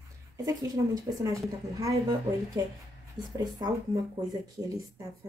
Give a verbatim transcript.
Esse aqui, geralmente, o personagem tá com raiva ou ele quer expressar alguma coisa que ele está